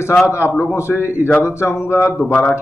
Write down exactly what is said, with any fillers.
साथ आप लोगों से इजाजत चाहूंगा। दोबारा